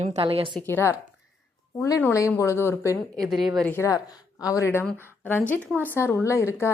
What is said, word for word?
தலையசைக்கிறார். உள்ளே நுழையும் பொழுது ஒரு பெண் எதிரே வருகிறார். அவரிடம், ரஞ்சித்குமார் சார் உள்ள இருக்கார்